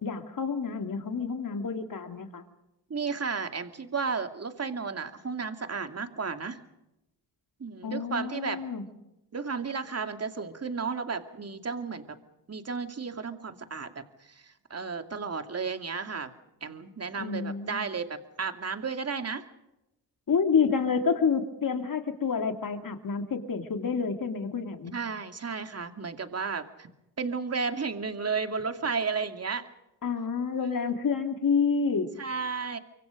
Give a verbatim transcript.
อยากเข้าห้องน้ำอย่างเงี้ยเขามีห้องน้ำบริการไหมคะมีค่ะแอมคิดว่ารถไฟนอนอ่ะห้องน้ำสะอาดมากกว่านะอืมอ๋ด้วยความที่แบบอด้วยความที่ราคามันจะสูงขึ้นเนาะแล้วแบบมีเจ้าเหมือนแบบมีเจ้าหน้าที่เขาทำความสะอาดแบบเอ่อตลอดเลยอย่างเงี้ยค่ะแอมแนะอืนำเลยแบบได้เลยมแบบอาบน้ำด้วยก็ได้นะอุ้ยดีจังเลยก็คือเตรียมผ้าเช็ดตัวอะไรไปอาบน้ำเสร็จเปลี่ยนชุดได้เลยใช่ไหมคุณแอมใช่ใช่ค่ะเหมือนกับว่าเป็นโรงแรมแห่งหนึ่งเลยบนรถไฟอะไรอย่างเงี้ยอ่าโรงแรมเคลื่อนที่ใช่